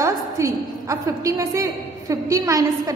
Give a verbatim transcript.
Plus three. अब fifty में से फिफ्टीन माइनस कर